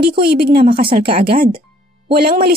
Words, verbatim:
Hindi ko ibig na makasal ka agad. Walang mali